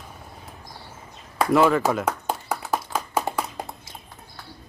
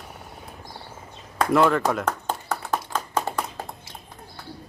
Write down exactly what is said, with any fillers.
No record.